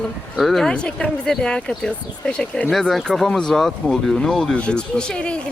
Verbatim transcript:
Öyle Gerçekten mi? Bize değer katıyorsunuz. Teşekkür ederim. Neden? Kafamız rahat mı oluyor? Ne oluyor diyorsun? Hiçbir şeyle ilgili